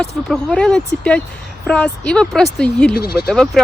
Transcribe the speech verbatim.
Ви проговорили ці п'ять фраз, і ви просто її любите. Ви